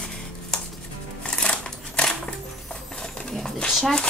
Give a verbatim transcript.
We have the check